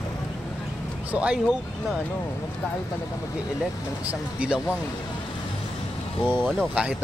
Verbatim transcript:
So I hope na ano, wag tayo talaga mag-e-elect ng isang dilawang o ano, kahit